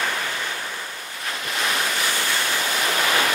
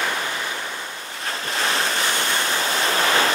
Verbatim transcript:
(no speech)